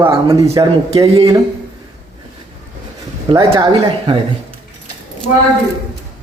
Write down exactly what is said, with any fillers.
આમાં દિશાર મૂકી આવીએ એનો પેલા ચાવી લાય. હા